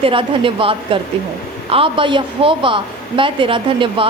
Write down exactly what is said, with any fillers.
तेरा धन्यवाद करती हूँ। आबा यहोवा, मैं तेरा धन्यवाद